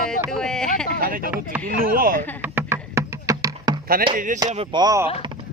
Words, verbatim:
对。他那叫我自己录哦，他那里些先不包。